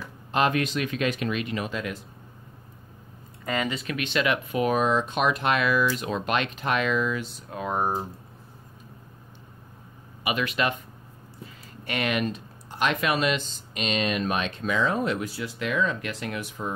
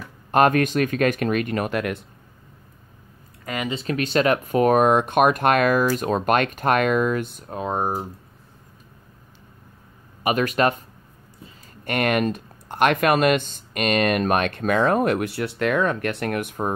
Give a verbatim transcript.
Obviously, if you guys can read, you know what that is. And this can be set up for car tires or bike tires or other stuff. And I found this in my Camaro. It was just there. I'm guessing it was for